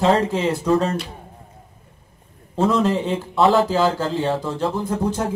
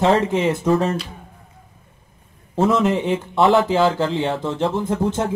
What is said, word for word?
Third के student, उन्होंने एक आला तैयार कर लिया। तो जब उनसे पूछा